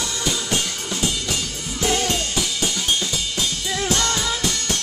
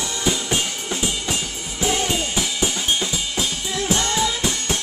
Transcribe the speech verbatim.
(no speech)